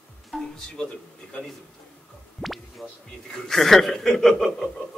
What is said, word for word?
エムシー バトルのメカニズムというか見えてきましたね。見えてくる。